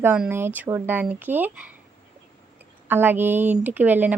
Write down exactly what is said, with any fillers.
గా ఉన్నాయి చూడడానికి. అలాగే ఇంటికి వెళ్ళిన